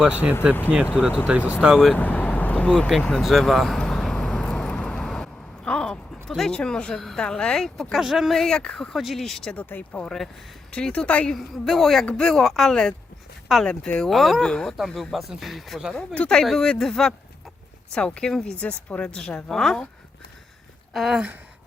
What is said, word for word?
Właśnie te pnie, które tutaj zostały, to były piękne drzewa. O, podejdźmy może dalej, pokażemy jak chodziliście do tej pory. Czyli tutaj było jak było, ale, ale było. Ale było, tam był basen przeciwpożarowy. Tutaj, tutaj były dwa całkiem, widzę, spore drzewa. E,